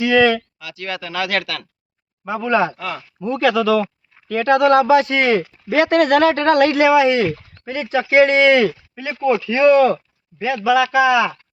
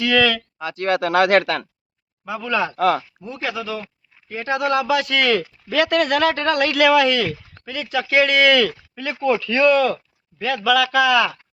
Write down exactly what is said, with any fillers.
છીએ સાચી વાત ના છેડતા બાબુલાલ હા હું કેતો તો ટેટા તો લાવવા છે બે ત્રણ જણા ટેટા લઈ જ લેવા છે પેલી ચકેડી પેલી કોઠીઓ ભેદ બળાકા